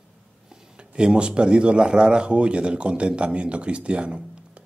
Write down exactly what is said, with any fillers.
Hemos perdido la rara joya del contentamiento cristiano.